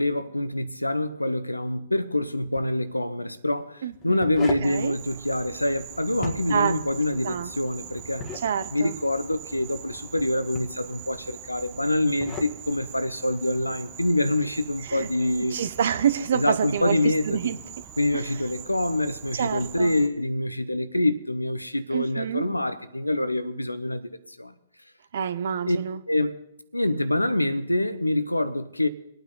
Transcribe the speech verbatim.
Volevo appunto iniziare con quello che era un percorso un po' nell'e-commerce, però non Mh-mh. avevo le linee Okay. molto chiare, sai, avevo anche bisogno un Ah, po' di ci una sta. direzione, perché mi Certo. ricordo che dopo le superiori avevo iniziato un po' a cercare banalmente come fare soldi online, quindi mi erano usciti un po' Ci di sta, ci son esatto, un passati po' di molti mezzi. studenti. Quindi mi è uscito l'e-commerce, mi è uscito il Certo. trading, mi è uscito le cripto, mi è uscito il Mh-mh. network marketing, allora io avevo bisogno di una direzione. Eh, E, immagino. ehm, niente, banalmente mi ricordo che